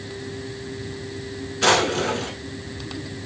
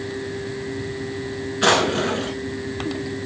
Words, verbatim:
(no speech)